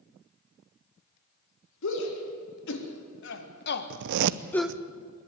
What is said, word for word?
Oh.